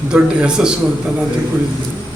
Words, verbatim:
ದೊಡ್ಡ ಯಶಸ್ಸು ಅಂತ ನಾನು ತಿಳ್ಕೊಂಡಿದ್ದೀನಿ.